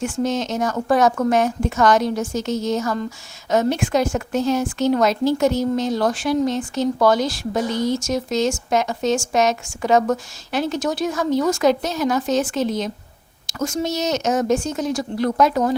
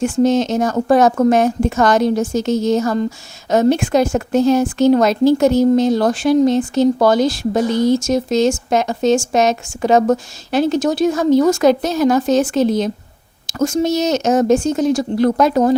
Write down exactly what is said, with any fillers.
जिसमें ना ऊपर आपको मैं दिखा रही हूँ जैसे कि ये हम मिक्स कर सकते हैं स्किन वाइटनिंग क्रीम में, लोशन में, skin polish, bleach, face pack face pack scrub, यानी कि जो चीज़ हम यूज़ करते हैं ना फेस के लिए, उसमें ये बेसिकली जो ग्लूटाटोन